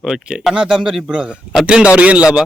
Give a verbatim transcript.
Okay ಅಣ್ಣ ತಮ್ಮದವ್ರು ಇಬ್ರು ಅದು ಅದರಿಂದ ಅವ್ರಿಗೆ ಏನು ಲಾಭ?